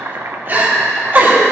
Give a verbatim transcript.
(no speech)